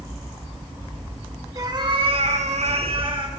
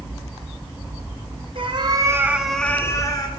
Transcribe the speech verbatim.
(no speech)